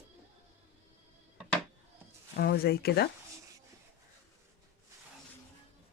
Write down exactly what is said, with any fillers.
اهو زي كده.